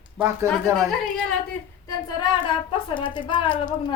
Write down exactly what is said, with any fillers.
भाकर आता ते घरी गेला ते त्यांचा राडा पसरा ते बाळाला बघणार